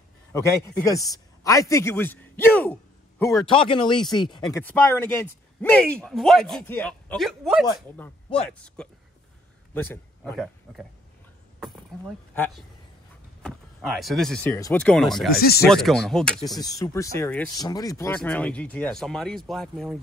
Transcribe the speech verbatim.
Okay? Because I think it was you who were talking to Lisi and conspiring against me. What? G T A. Oh, oh, you, what? what? Hold on. What? That's good. Listen. Okay. Okay. I like that. All right, so this is serious. What's going Listen, on, guys? This is serious. What's going on? Hold this. This please. is super serious. Somebody's blackmailing G T S. Somebody's blackmailing